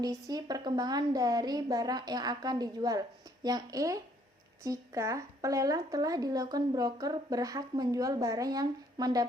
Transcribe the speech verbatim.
kondisi perkembangan dari barang yang akan dijual. Yang E, jika pelelang telah dilakukan, broker berhak menjual barang yang mendapat